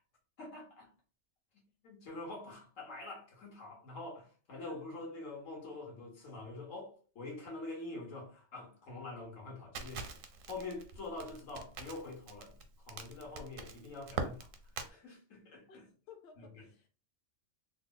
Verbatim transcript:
结果说啪，他来了，赶快跑。然后反正我不是说那个梦做过很多次嘛，我就说哦，我一看到那个阴影，我就啊，恐龙来了，我赶快跑。其实后面做到就知道不用回头了，恐龙就在后面，一定要赶快跑。